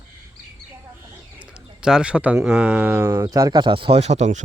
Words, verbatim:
চার শতাংশ চার কাঠা ছয় শতাংশ